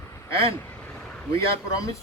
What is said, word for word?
and we are promised